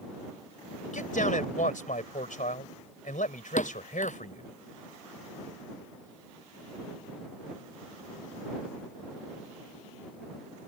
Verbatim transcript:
Get down at once, my poor child, and let me dress your hair for you.